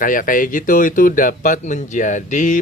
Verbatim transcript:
kayak kayak gitu itu dapat menjadi